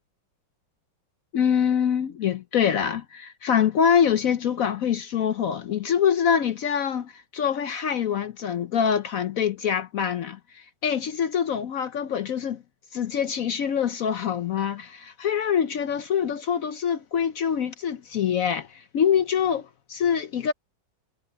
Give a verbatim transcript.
嗯，也对啦。反观有些主管会说：“吼，你知不知道你这样做会害完整个团队加班啊？”哎，其实这种话根本就是直接情绪勒索，好吗？会让人觉得所有的错都是归咎于自己。耶。明明就是一个